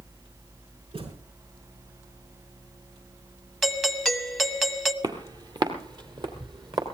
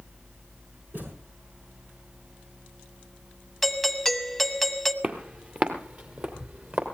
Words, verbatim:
(no speech)